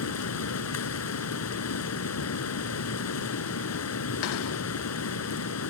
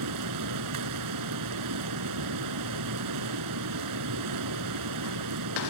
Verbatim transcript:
(no speech)